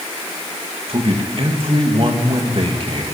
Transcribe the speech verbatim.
Forgive everyone when they came.